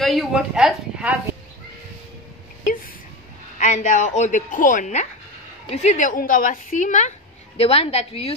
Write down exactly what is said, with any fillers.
Show you what else we have. And uh, or the corn. You see the unga wa sima, the one that we use